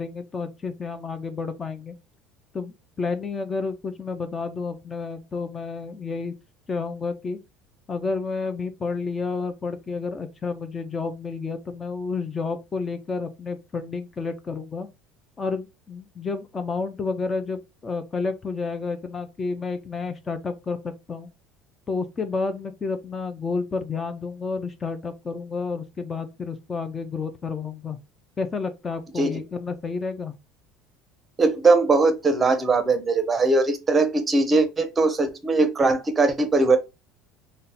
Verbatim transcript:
करेंगे तो अच्छे से हम आगे बढ़ पाएंगे। तो प्लानिंग अगर कुछ मैं बता दूं अपने, तो मैं यही चाहूँगा कि अगर मैं अभी पढ़ लिया और पढ़ के अगर अच्छा मुझे जॉब मिल गया तो मैं उस जॉब को लेकर अपने फंडिंग कलेक्ट करूँगा। और जब अमाउंट वगैरह जब कलेक्ट हो जाएगा इतना कि मैं एक नया स्टार्टअप कर सकता हूँ, तो उसके बाद मैं फिर अपना गोल पर ध्यान दूंगा और स्टार्टअप करूंगा और उसके बाद फिर उसको आगे ग्रोथ करवाऊंगा। कैसा लगता है आपको, जी ये जी, करना सही रहेगा? एकदम बहुत लाजवाब है मेरे भाई। और इस तरह की चीजें तो सच में एक क्रांतिकारी परिवर्तन